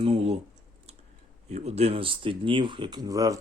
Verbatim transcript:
Минуло і одинадцять днів, як інвертор